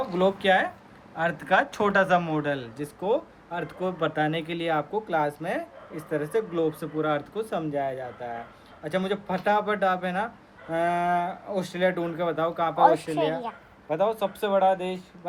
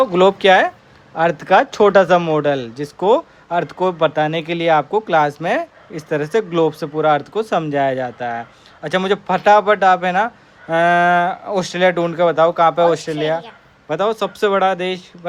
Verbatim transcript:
Globe क्या है? अर्थ का छोटा सा मॉडल, जिसको अर्थ को बताने के लिए आपको क्लास में इस तरह से ग्लोब से पूरा अर्थ को समझाया जाता है। अच्छा, मुझे फटाफट आप है ना ऑस्ट्रेलिया ढूंढ के बताओ, कहाँ पे ऑस्ट्रेलिया? बताओ, सबसे बड़ा देश